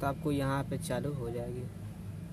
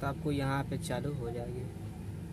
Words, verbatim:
तो आपको यहाँ पे चालू हो जाएगी।